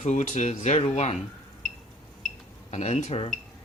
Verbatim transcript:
Put zero one and enter.